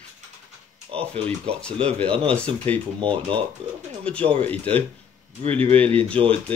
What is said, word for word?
I feel you've got to love it. I know some people might not, but I think a majority do. Really, really enjoyed this.